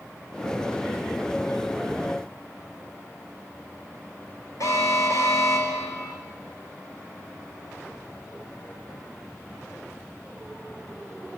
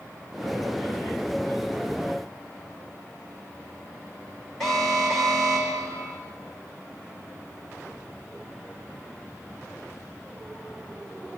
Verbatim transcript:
(no speech)